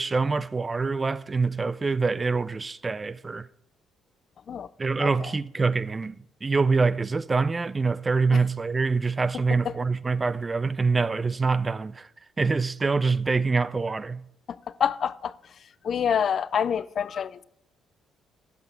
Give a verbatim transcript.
so much water left in the tofu that it'll just stay for, oh, it'll, it'll okay. keep cooking. And you'll be like, is this done yet? You know, thirty minutes later, you just have something in a four hundred twenty-five degree oven. And no, it is not done. It is still just baking out the water. we, uh, I made French onion